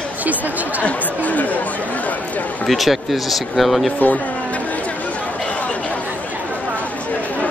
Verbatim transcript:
She said she takes speed. Have you checked there's a signal on your phone?